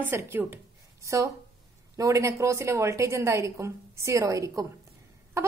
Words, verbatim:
Circuit. So ലോഡിന് അക്രോസിലെ voltage എന്തായിരിക്കും? Zero ആയിരിക്കും.